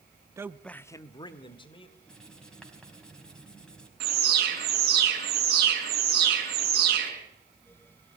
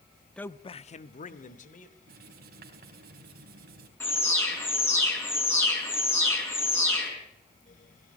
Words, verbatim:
Go back and bring them to me.